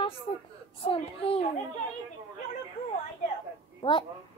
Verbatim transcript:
Champagne. What?